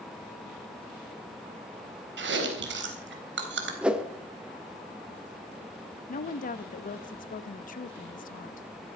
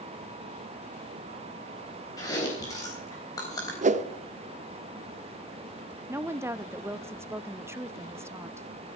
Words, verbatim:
No one doubted that Wilkes had spoken the truth in his taunt.